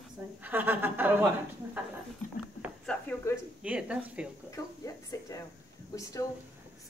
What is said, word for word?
So. I won't. Does that feel good? Yeah, it does feel good. Cool, yeah, sit down. We still